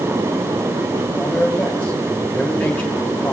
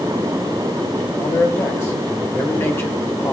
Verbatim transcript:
on their necks. They're nature.